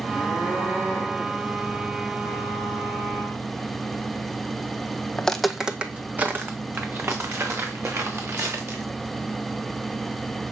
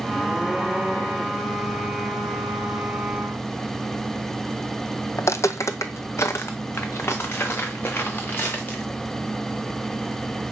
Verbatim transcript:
(no speech)